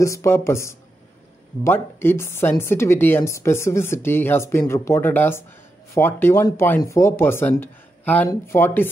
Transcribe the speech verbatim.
this purpose, but its sensitivity and specificity has been reported as forty-one point four percent and forty-six